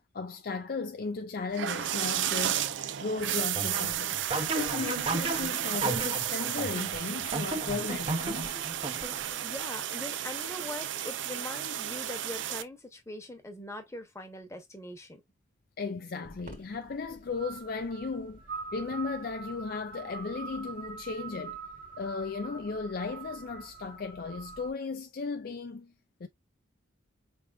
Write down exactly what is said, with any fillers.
obstacles into challenges, not just roadblocks to success. And ultimately, solving these temporary things, not permanent ones. Yeah, you, and you know what? It reminds you that your current situation is not your final destination. Exactly. Happiness grows when you remember that you have the ability to change it. Uh, you know, your life is not stuck at all. Your story is still being